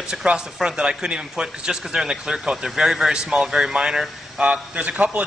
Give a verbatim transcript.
across the front that I couldn't even put, because just because they're in the clear coat. They're very, very small, very minor. Uh, there's a couple of